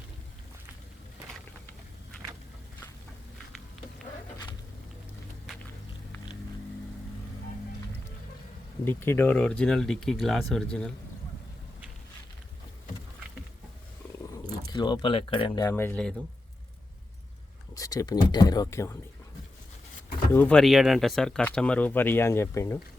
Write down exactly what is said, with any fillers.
Dicky door original, dicky glass original. లోపల ఎక్కడేం damage లేదు. Stepney tyre okay ఉంది. ఊపర్ ఇయ్యాడంట sir customer, ఊపర్ ఇయ్య అని చెప్పిండు.